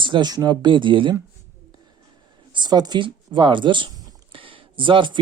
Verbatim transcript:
Dolayısıyla şuna B diyelim. Sıfat fiil vardır. Zarf fiil